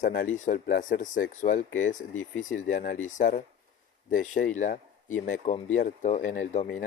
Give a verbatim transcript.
Analizo el placer sexual que es difícil de analizar de Sheila y me convierto en el dominante.